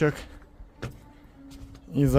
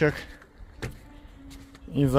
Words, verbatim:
І